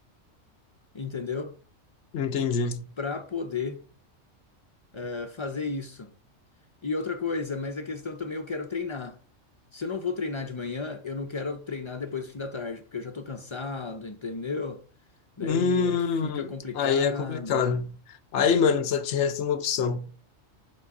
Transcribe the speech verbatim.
entendeu? Entendi. Para poder uh, fazer isso. E outra coisa, mas a questão também eu quero treinar. Se eu não vou treinar de manhã, eu não quero treinar depois do fim da tarde, porque eu já tô cansado, entendeu? Daí fica Hum, aí é complicado. complicado. Aí, mano, só te resta uma opção.